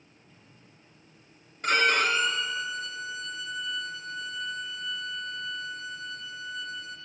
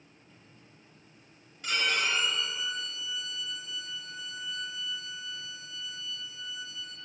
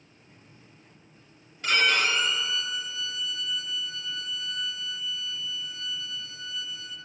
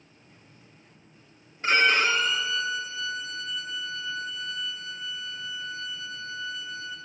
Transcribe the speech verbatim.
(no speech)